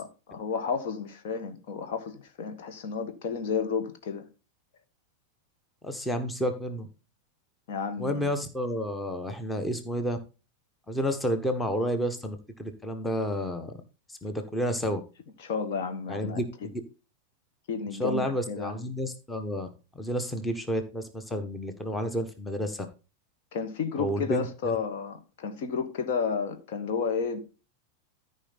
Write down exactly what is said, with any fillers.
هو حافظ مش فاهم، هو حافظ مش فاهم، تحس ان هو بيتكلم زي الروبوت كده. بس يا عم سيبك منه. يا عم المهم يا اسطى، احنا إيه اسمه ايه ده، عاوزين يا اسطى نتجمع قريب يا اسطى نفتكر الكلام ده، اسمه ايه ده، كلنا سوا. ان شاء الله يا عم، يعني احنا نجيب اكيد، نجيب اكيد ان شاء الله يا عم. نتجمع بس كده. عاوزين يا اسطى، عاوزين اصلا نجيب شويه ناس مثلا من اللي كانوا معانا زمان في المدرسه، كان في جروب او كده يا البنت. اسطى، كان في جروب كده، كان اللي هو ايه،